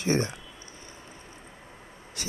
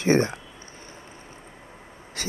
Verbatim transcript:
See that?